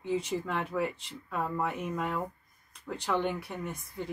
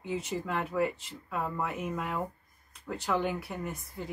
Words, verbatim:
YouTube Mad Witch, uh, my email, which I'll link in this video.